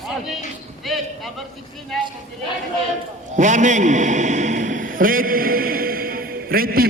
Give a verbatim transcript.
Warning. Red. Red team.